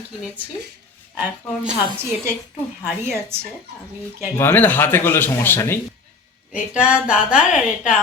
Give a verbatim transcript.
কিনেছি। এখন ভাবছি এটা একটু ভারী আছে, আমি ক্যারি আমি হাতে করলে সমস্যা নেই। এটা দাদার আর এটা